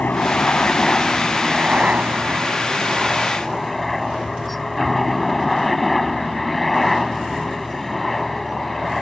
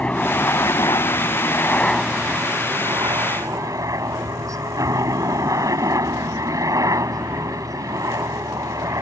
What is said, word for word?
(no speech)